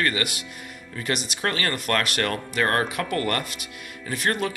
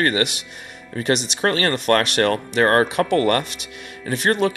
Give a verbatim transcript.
Look at this, because it's currently on the flash sale. There are a couple left, and if you're looking